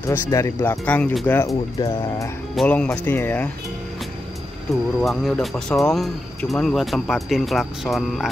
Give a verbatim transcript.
Terus dari belakang juga udah bolong pastinya ya. Tuh ruangnya udah kosong, cuman gua tempatin klakson